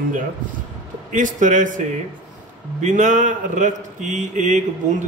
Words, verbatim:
समझा। तो इस तरह से बिना रक्त की एक बूंद